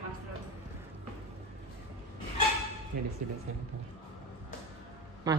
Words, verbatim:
Ini sudah sempurna.